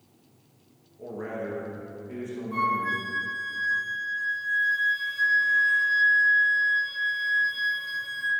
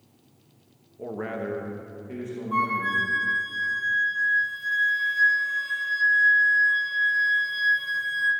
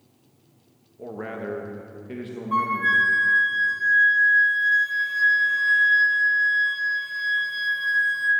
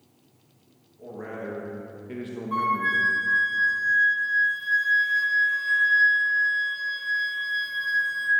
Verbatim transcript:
Or rather, it is no memory.